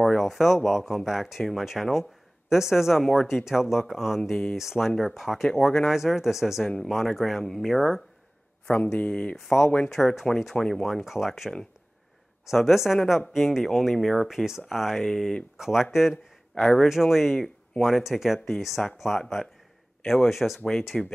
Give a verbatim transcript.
Tutorial Phil, welcome back to my channel. This is a more detailed look on the Slender Pocket Organizer. This is in Monogram Mirror from the Fall Winter twenty twenty-one collection. So this ended up being the only mirror piece I collected. I originally wanted to get the Sac Plat, but it was just way too big.